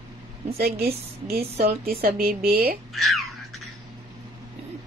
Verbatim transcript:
Sa gis gisulti sa bibi.